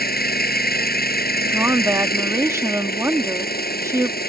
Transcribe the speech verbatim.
Drawn by admiration and wonder, she